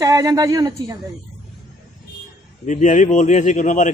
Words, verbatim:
ਟਾਇਆ ਜਾਂਦਾ ਜੀ, ਉਹ ਨੱਚੀ ਜਾਂਦਾ ਜੀ। ਬੀਬੀਆਂ ਵੀ ਬੋਲ ਰਹੀਆਂ ਸੀ ਕਰੋਨਾ ਬਾਰੇ।